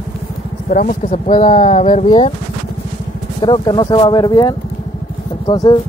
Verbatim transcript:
Esperamos que se pueda ver bien. Creo que no se va a ver bien, entonces